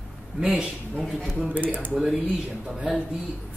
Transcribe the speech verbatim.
ماشي، ممكن تكون بري امبولاري ليجن. طب هل دي